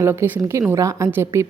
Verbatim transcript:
లొకేషన్కి నువ్వు రా అని చెప్పి